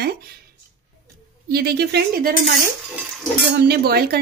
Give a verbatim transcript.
है। ये देखिए फ्रेंड, इधर हमारे जो हमने बॉईल कर